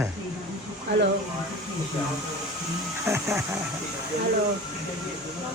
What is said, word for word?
Halo. Halo.